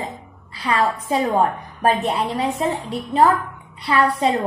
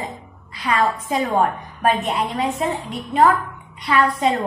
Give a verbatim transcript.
have cell wall, but the animal cell did not have cell wall.